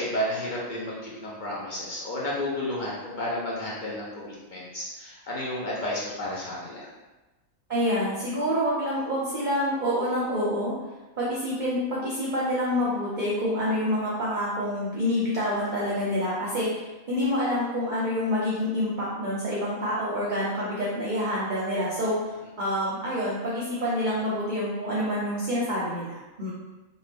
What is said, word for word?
Iba hirap din mag-keep ng promises o naguguluhan kung paano mag-handle ng commitments. Ano yung advice mo para sa kanila? Ayan, siguro wag lang wag silang oo ng oo. Pag-isipin pag-isipan nilang mabuti kung ano yung mga pangakong binibitawan talaga nila kasi hindi mo alam kung ano yung magiging impact nun sa ibang tao or gaano kabigat na i-handle nila. So, um, ayun, pag-isipan nilang mabuti yung kung ano man yung sinasabi nila. Hmm.